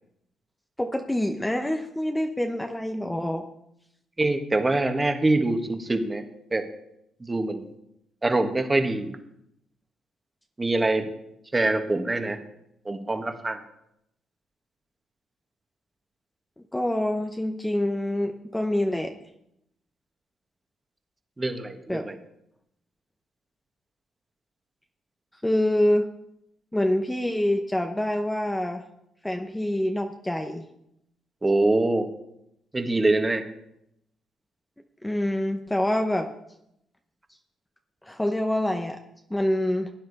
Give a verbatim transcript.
ปกตินะไม่ได้เป็นอะไรหรอกเอ๊ะแต่ว่าหน้าพี่ดูซึมๆนะแบบดูเหมือนอารมณ์ไม่ค่อยดีมีอะไรแชร์กับผมได้นะผมพร้อมรับฟังก็จริงๆก็มีแหละเรื่องอะไรแบบเรื่องอะไรคือเหมือนพี่จับได้ว่าแฟนพี่นอกใจโอ้ไม่ดีเลยนะเนี่ยอืมแต่ว่าแบบเขาเรียกว่าอะไรอ่ะมัน